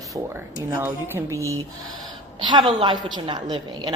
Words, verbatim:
for. You know, you can be have a life but you're not living. And